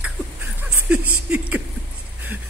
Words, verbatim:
Você xinga.